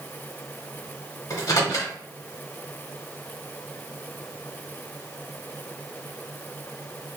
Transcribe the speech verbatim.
(no speech)